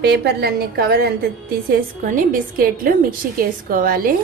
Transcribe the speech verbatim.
పేపర్లన్నీ cover అంతా తీసేసుకొని బిస్కెట్లు మిక్సీకి వేసుకోవాలి.